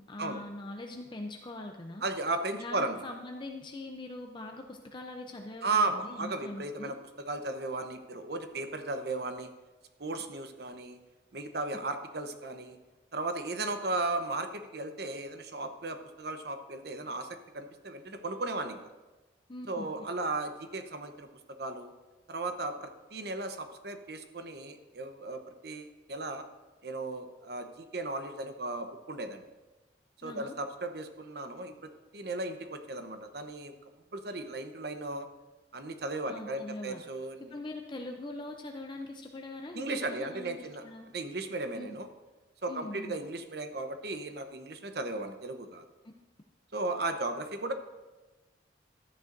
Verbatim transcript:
ఆ అవును. నాలెడ్జ్‌ని పెంచుకోవాలి కదా! అది ఆ దానికి పెంచుకోవాలనమాట. సంబంధించి మీరు బాగా పుస్తకాలవి ఆ! చదివేవాళ్ళా అండి బాగా అనుభవస్తులు? విపరీతమైన పుస్తకాలు చదివేవాడిని. రోజు పేపర్ చదివేవాడిని. స్పోర్ట్స్ న్యూస్ కానీ, మిగతావి ఆర్టికల్స్ కానీ, తర్వాత ఏదైనా ఒక మార్కెట్‌కెళ్తే ఏదైనా షాప్‌లో పుస్తకాల షాప్‌కెళ్తే ఏదైనా ఆసక్తి కనిపిస్తే వెంటనే కొనుక్కునేవాడినింక. సో, హుహుహు. అలా జీకేకి సంబంధించిన పుస్తకాలు, తర్వాత ప్రతి నెల సబ్స్క్రైబ్ చేసుకొని ఎవ్ ఆహ్, ప్రతి నెల నేను ఆహ్, జీకే నాలెడ్జ్ అని ఒక బుక్ ఉండేదండి. సో, ఆహా! దాన్ని సబ్స్క్రైబ్ చేసుకున్నాను. ఈ ప్రతి నెల ఇంటికొచ్చేదనమాట. దాన్ని కంపల్సరీ లైన్ టు లైన్ అన్నీ ఆ! చదివేవాడిని. కరెంట్ చదివేవారు. అఫైర్సు ఇప్పుడు మీరు తెలుగులో చదవడానికి ఇష్టపడేవారా? ఇంగ్లీష్ అండి. హిందీలో అంటే నేను చదవడానికి చిన్న ఇష్టపడేవారా? అంటే ఇంగ్లీష్ మీడియమే హ్మ్. నేను. సో, హ్మ్. కంప్లీట్‌గా హ్మ్. ఇంగ్లీష్ మీడియం కాబట్టి నాకు ఇంగ్లీష్‌లో చదివేవాడిని. తెలుగు కాదు. హ్మ్. సో, ఆ జాగ్రఫీ కూడా